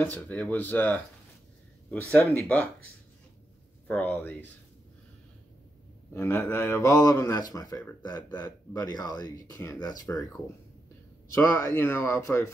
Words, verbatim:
It was uh, it was seventy bucks for all of these, and that, that of all of them, that's my favorite. That that Buddy Holly, you can't. That's very cool. So uh, you know, I'll